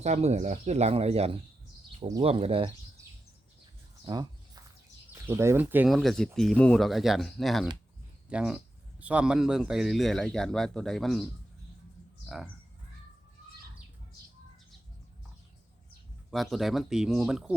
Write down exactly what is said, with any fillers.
ซามือละขึ้นหลังหลายยันผมร่วมกันได้เอาตัวใดมันเก่งมันก็สิตีมูดอกอาจารย์แน่หันยังซ่อมมันเบิ่งไปเรื่อยๆหลายยันว่าตัวใดมันว่าตัวใดมันตีมูมันคู่